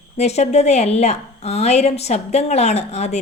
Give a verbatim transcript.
നിശബ്ദതയല്ല, ആയിരം ശബ്ദങ്ങളാണ് ആ ദിനം.